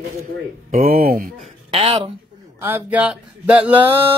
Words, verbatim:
Boom. Adam, I've got that love.